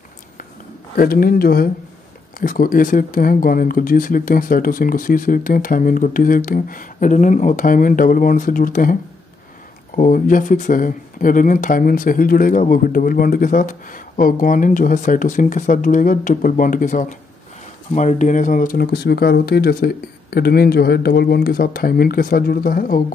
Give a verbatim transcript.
Adenine जो है इसको ए से लिखते हैं, ग्वानिन को जी से लिखते हैं, साइटोसिन को सी से लिखते हैं, थायमिन को टी से लिखते हैं। एडेनिन और थायमिन डबल बॉन्ड से जुड़ते हैं और यह फिक्स है, एडेनिन थायमिन से ही जुड़ेगा, वो भी डबल बॉन्ड के साथ, और ग्वानिन जो है साइटोसिन के साथ जुड़ेगा ट्रिपल बॉन्ड के साथ। हमारी डीएनए संरचना किस प्रकार होती है, जैसे एडेनिन जो है डबल बॉन्ड के साथ थायमिन के साथ जुड़ता है और